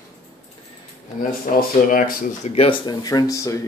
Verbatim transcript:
And this also acts as the guest entrance, so you